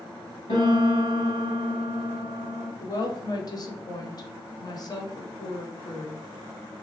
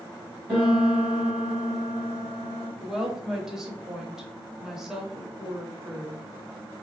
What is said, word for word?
Wealth might disappoint, myself a poorer crew.